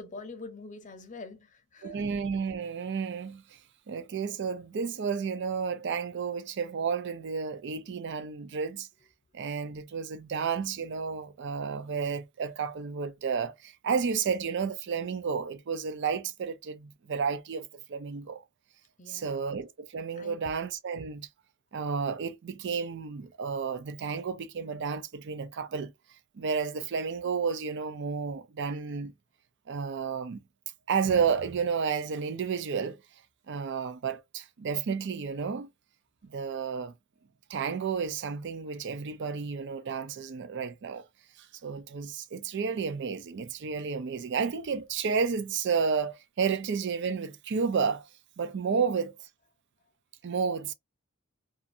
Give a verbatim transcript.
the Bollywood movies as well. Mm-hmm. Okay, so this was, you know, a tango which evolved in the eighteen hundreds, and it was a dance, you know, uh, where a couple would, uh, as you said, you know, the flamingo. It was a light-spirited variety of the flamingo. Yeah, So it's the flamingo I dance, and uh, it became uh, the tango became a dance between a couple, whereas the flamingo was, you know, more done um, as a, you know, as an individual. Uh, but definitely, you know, the tango is something which everybody, you know, dances n- right now. So it was it's really amazing, it's really amazing. I think it shares its uh, heritage even with Cuba, but more with more with